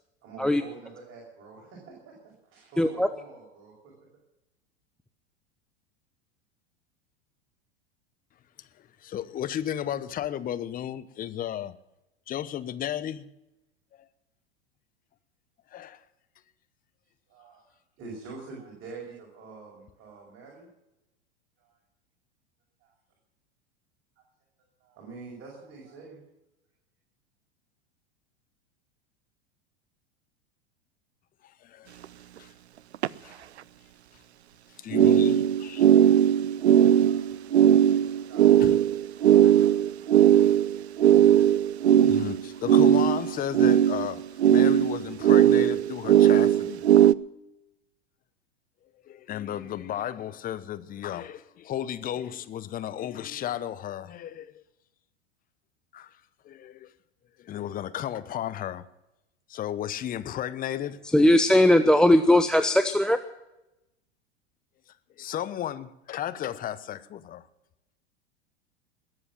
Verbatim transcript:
I'm How on are you? hold the act, bro. Doing Hold the well? phone up, bro. So, what you think about the title, Brother Loon? Is uh, Joseph the daddy? Is Joseph the daddy of um, uh, Mary? I mean, that's what they say. Do you believe? The Quran says that uh, Mary was impregnated through her chastity. And the, the Bible says that the uh, Holy Ghost was going to overshadow her. And it was going to come upon her. So was she impregnated? So you're saying that the Holy Ghost had sex with her? Someone had to have had sex with her.